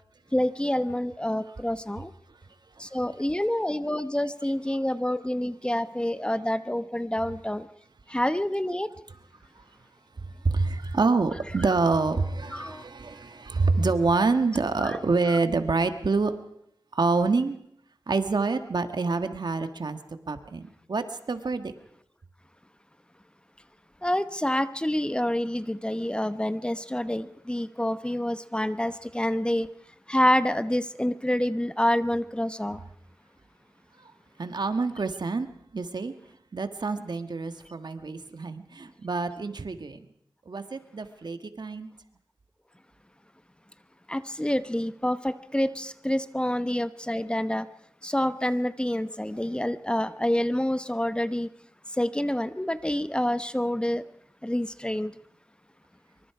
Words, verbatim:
flaky almond uh, croissant. So, you know, I was just thinking about the new cafe uh, that opened downtown. Have you been yet? Oh, the the one the, with the bright blue awning. I saw it, but I haven't had a chance to pop in. What's the verdict? Uh, it's actually uh, really good. I uh, went yesterday. The coffee was fantastic, and they had uh, this incredible almond croissant. An almond croissant, you say? That sounds dangerous for my waistline, but intriguing. Was it the flaky kind? Absolutely perfect, crisp, crisp on the outside and uh, soft and nutty inside. I, al- uh, I almost ordered the second one, but I uh, showed uh, restraint.